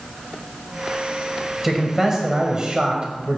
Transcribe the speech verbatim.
To confess that I was shocked,